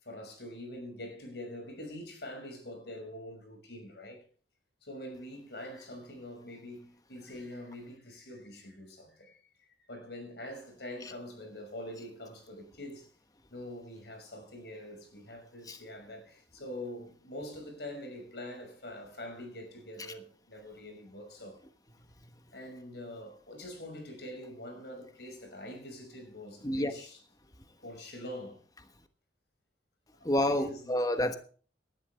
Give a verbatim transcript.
for us to even get together, because each family's got their own routine, right? So when we plan something out, maybe we'll say, you know, maybe this year we should do something. But when, as the time comes, when the holiday comes for the kids, no, we have something else. We have this, we have that. So most of the time, when you plan a fa- family get together, never really works out. And uh, I just wanted to tell you one other place that I visited was a Yeah. place called Shillong. It Wow, is uh, that's